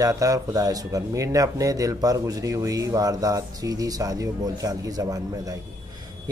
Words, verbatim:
जाता है और खुदा शुक्र। मीर ने अपने दिल पर गुजरी हुई वारदात सीधी सादी और बोलचाल की ज़बान में अदा की।